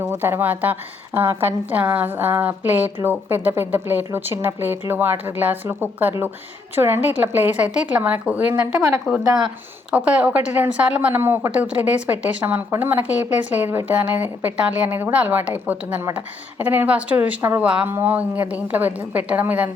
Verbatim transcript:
తర్వాత కన్ ప్లేట్లు, పెద్ద పెద్ద ప్లేట్లు, చిన్న ప్లేట్లు, వాటర్ గ్లాసులు, కుక్కర్లు చూడండి. ఇట్లా ప్లేస్ అయితే ఇట్లా మనకు ఏంటంటే మనకు దా ఒక ఒకటి రెండు సార్లు మనము ఒక టూ త్రీ డేస్ పెట్టేసినాం అనుకోండి, మనకి ఏ ప్లేస్లో ఏది పెట్ట అనేది పెట్టాలి అనేది కూడా అలవాటు అయిపోతుంది అనమాట. అయితే నేను ఫస్ట్ చూసినప్పుడు వామ్మో ఇంకా దీంట్లో పెట్టడం ఇదంతా